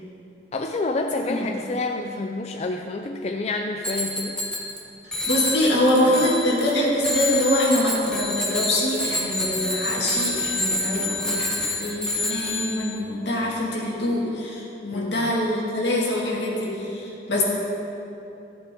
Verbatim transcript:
آه بُصّي هو موضوع التربية الحديثة ده ما بافهموش أوي، فممكن تكلميني عنه شوية كده؟ بُصّي، هو المفروض التربية الحديثة ديّة اللي هو إحنا ما ما بنضربش، إحنا ما بنزعّقش، إحنا بنتعامل بمنتهى بمنتهى عارفة أنتِ الهدوء ومنتهى السلاسة والحاجات دي، بس